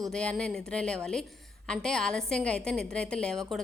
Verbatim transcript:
ఉదయాన్నే నిద్ర లేవాలి, అంటే ఆలస్యంగా అయితే నిద్ర అయితే లేవకూడదు.